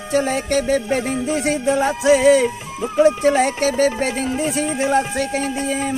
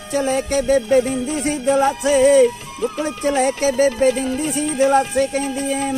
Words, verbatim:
ਚ ਲੈ ਕੇ ਬੇਬੇ ਦਿੰਦੀ ਸੀ ਦਿਲਾਸੇ, ਬੁੱਕਲ ਚ ਲੈ ਕੇ ਬੇਬੇ ਦਿੰਦੀ ਸੀ ਦਿਲਾਸੇ, ਕਹਿੰਦੀ ਐ